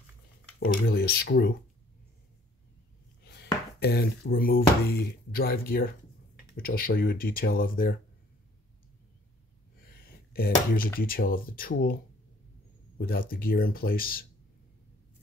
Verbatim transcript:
or really a screw, and remove the drive gear, which I'll show you a detail of there. And here's a detail of the tool without the gear in place.